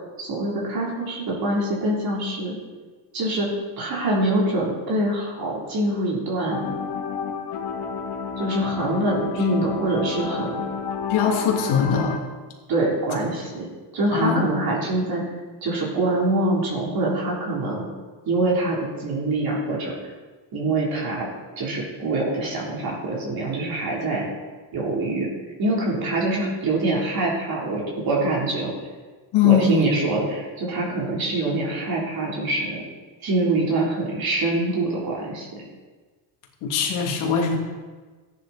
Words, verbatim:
所谓的开放式的关系更像是，就是他还没有准备好进入一段，就是很稳定的或者是很需要负责的对关系，就是他可能还正在就是观望中，或者他可能因为他的经历啊，或者因为他就是固有的想法或者怎么样，就是还在犹豫，因为可能他就是有点害怕，我我感觉。我听你说，就他可能是有点害怕，就是进入一段很深度的关系。确实，我也是